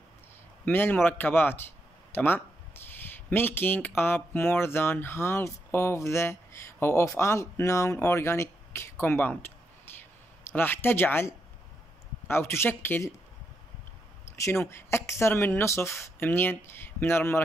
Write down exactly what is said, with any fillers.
من المركبات. تمام. making up more than half of the or of all known organic compound. راح تجعل أو تشكل شنو أكثر من نصف منين من المركبات